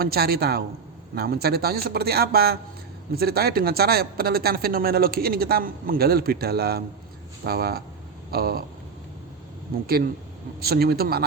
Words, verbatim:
mencari tahu. Nah, mencari tahunya seperti apa? Mencari tahunya dengan cara ya, penelitian fenomenologi ini kita menggali lebih dalam bahwa uh, mungkin senyum itu makna